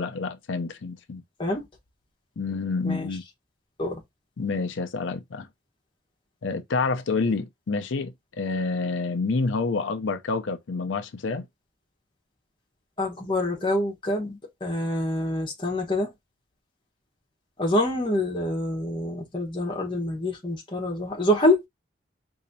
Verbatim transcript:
لا لا فهمت فهمت فهمت فهمت؟ مم. ماشي دورك. ماشي هسألك بقى. آه، تعرف تقول لي ماشي آه، مين هو أكبر كوكب في المجموعة الشمسية؟ أكبر كوكب آه استنى كده. أظن ال- آه، ثلاث زهر الأرض المريخ المشتري زحل زحل